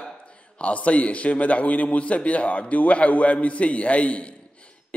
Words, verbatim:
hase yeeshee madaxweyne Muuse Biixi Cabdi waxa uu aaminsan yahay